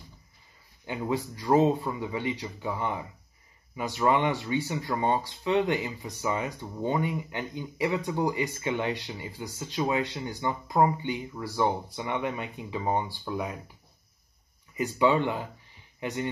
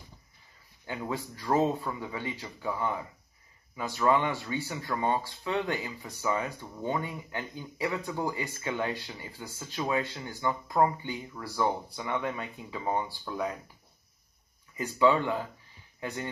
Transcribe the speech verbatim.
and withdraw from the village of Gahar. Nasrallah's recent remarks further emphasized, warning an inevitable escalation if the situation is not promptly resolved. So now they're making demands for land. Hezbollah has an